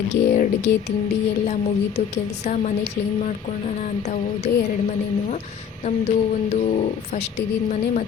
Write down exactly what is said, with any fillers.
ಬೆಳಗ್ಗೆ ಅಡುಗೆ ತಿಂಡಿ ಎಲ್ಲ ಮುಗೀತು ಕೆಲಸ. ಮನೆ ಕ್ಲೀನ್ ಮಾಡ್ಕೊಳ್ಳೋಣ ಅಂತ ಹೋದೆ. ಎರಡು ಮನೆಯೂ ನಮ್ಮದು ಒಂದು ಫಸ್ಟ್ ಇದ್ದಿದ್ದ ಮನೆ ಮತ್ತು